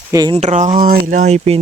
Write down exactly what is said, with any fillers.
ఏంట్రా ఇలా అయిపోయింది.